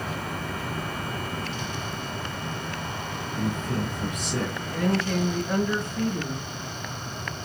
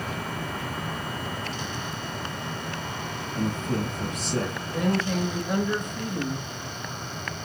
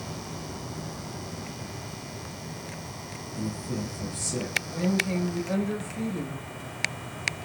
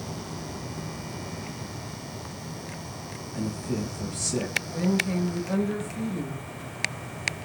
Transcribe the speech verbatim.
And feel for sick. And can be underfeeding.